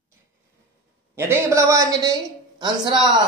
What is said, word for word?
Jadi belawan jadi ansra